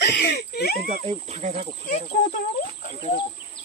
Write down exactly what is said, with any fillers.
ফাঁকায় থাকো ফাঁকায় থাকো